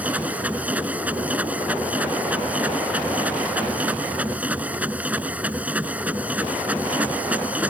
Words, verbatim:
(no speech)